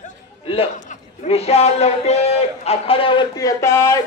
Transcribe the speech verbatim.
विशाल लवटे आखाड्यावरती येत आहे.